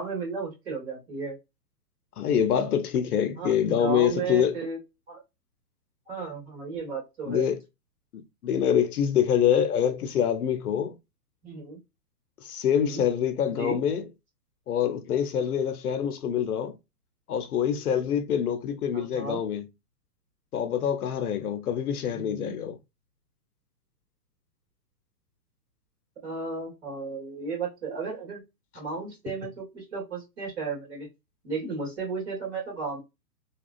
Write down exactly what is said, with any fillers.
में मिलना मुश्किल हो जाती है। हाँ, ये बात तो ठीक है हाँ, कि गाँव में ये गाँव सब में चीज़ें फिर हाँ, हाँ, ये बात तो है। दे लेकिन अगर एक चीज़ देखा जाए, अगर किसी आदमी को हुँ, सेम हुँ, सैलरी का जी। गाँव में और उतना ही सैलरी अगर शहर में उसको मिल रहा हो और उसको वही सैलरी पे नौकरी कोई हाँ, मिल जाए हाँ। गाँव में, तो आप बताओ कहाँ रहेगा वो? कभी भी शहर नहीं हुँ। जाएगा वो। अ, हाँ, ये बात तो है। अगर अगर अमाउंट सेम है तो कुछ लोग हो सकते हैं शहर में, लेकिन लेकिन मुझसे पूछे तो मैं तो गाँव